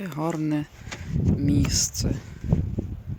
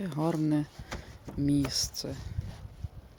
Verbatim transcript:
Гарне місце.